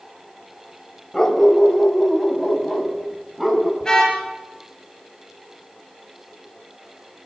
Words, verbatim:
(no speech)